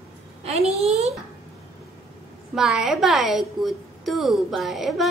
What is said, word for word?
Annie, bye bye kutu, bye bye.